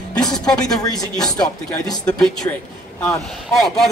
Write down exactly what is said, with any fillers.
This is probably the reason you stopped, okay? This is the big trick. Um, oh, by the